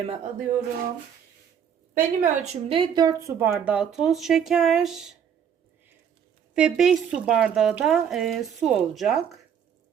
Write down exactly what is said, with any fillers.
Alıyorum. Benim ölçümde dört su bardağı toz şeker ve beş su bardağı da e, su olacak.